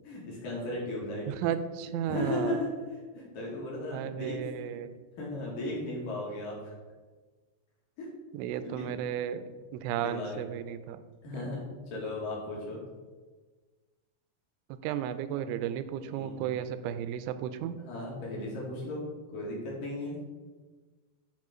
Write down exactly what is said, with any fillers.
इसका आंसर है ट्यूबलाइट। अच्छा। तभी तो बोला था देख। अरे, देख नहीं पाओगे आप। ये तो क्योंकि मेरे ध्यान से दिमाग। भी नहीं था। चलो अब आप पूछो। तो क्या मैं भी कोई रिडल ही पूछूं, कोई हम्म। ऐसे पहेली सा पूछूं? हाँ पहले से पूछ लो, कोई दिक्कत नहीं है।